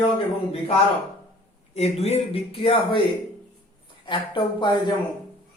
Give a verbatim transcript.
এবং বিকারক এই দুইয়ের বিক্রিয়া হয়ে একটা উপায় যেমন